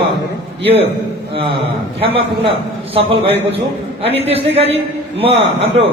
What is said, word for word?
यो ठाउँमा पुग्न सफल भएको छु। अनि त्यसै गरी म हाम्रो